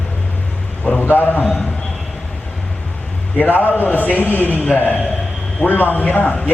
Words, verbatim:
ஒரு உதாரணம், ஏதாவது ஒரு செய்தியை நீங்க உள்வாங்கினா